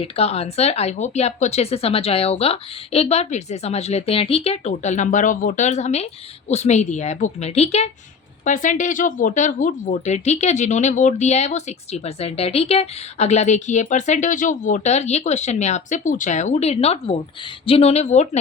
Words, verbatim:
का answer. I hope ये आपको अच्छे से समझ आया होगा। एक बार फिर से समझ लेते हैं, ठीक है। टोटल नंबर ऑफ वोटर्स हमें उसमें ही दिया है बुक में, ठीक है। Percentage of voter hood voted, ठीक है, जिन्होंने वोट दिया है वो सिक्सटी परसेंट है, ठीक है। अगला देखिए परसेंटेज ऑफ वोटर, ये क्वेश्चन में आपसे पूछा है, हु डिड नॉट वोट, जिन्होंने वोट